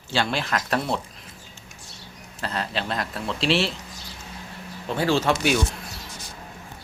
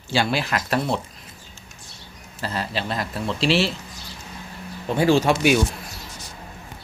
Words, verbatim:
ยังไม่หักทั้งหมดนะฮะยังไม่หักทั้งหมดทีนี้ผมให้ดูท็อปวิว